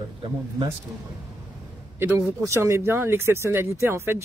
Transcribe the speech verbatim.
Évidemment masque. Et donc vous confirmez bien l'exceptionnalité en fait